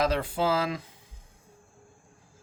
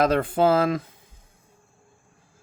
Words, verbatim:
Rather fun.